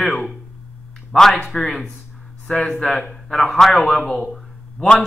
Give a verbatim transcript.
Two, my experience says that at a higher level, one